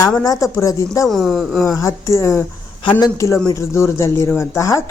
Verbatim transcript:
ರಾಮನಾಥಪುರದಿಂದ ಹತ್ತು ಹನ್ನೊಂದು ಕಿಲೋಮೀಟರ್ ದೂರದಲ್ಲಿರುವಂತಹ